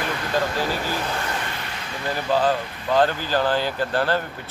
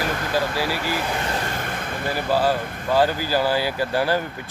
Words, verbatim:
लोग डरते हैं कि बंदे ने बाहर भी जाना है किदा ना भी